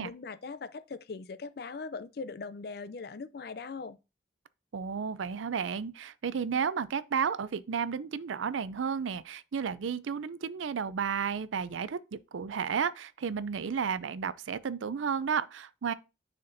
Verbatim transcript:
Minh bạch á và cách thực hiện giữa các báo á vẫn chưa được đồng đều như là ở nước ngoài đâu. Ồ, vậy hả bạn? Vậy thì nếu mà các báo ở Việt Nam đính chính rõ ràng hơn nè, như là ghi chú đính chính ngay đầu bài và giải thích giúp cụ thể á, thì mình nghĩ là bạn đọc sẽ tin tưởng hơn đó. Ngoài